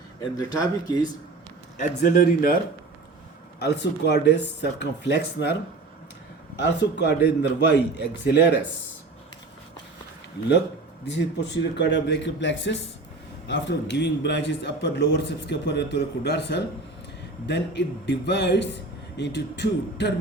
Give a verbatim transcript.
And the topic is axillary nerve, also called as circumflex nerve, also called as nervi axillaris. Look, this is posterior cardiac plexus. After giving branches upper, lower subscapular and thoracodorsal, then it divides into two terminal